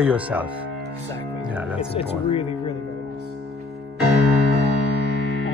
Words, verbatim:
yourself. Exactly. Yeah, that's it's, important. It's really, really very nice.